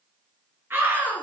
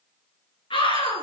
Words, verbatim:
(no speech)